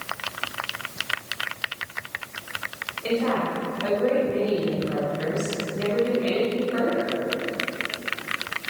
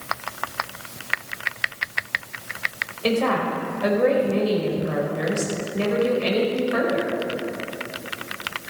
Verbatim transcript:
In fact, a great many interrupters never do anything further.